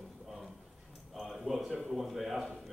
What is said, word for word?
Um, uh, well, except for the ones they asked us to